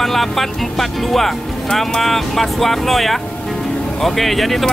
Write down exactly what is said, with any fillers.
delapan empat dua sama Mas Warno ya. Oke, jadi teman